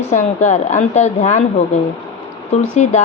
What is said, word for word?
शंकर अंतर्ध्यान हो गए। तुलसीदास